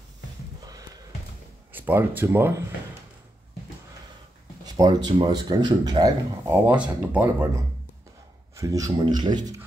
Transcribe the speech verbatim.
Das Badezimmer. Das Badezimmer ist ganz schön klein, aber es hat eine Badewanne. Finde ich schon mal nicht schlecht.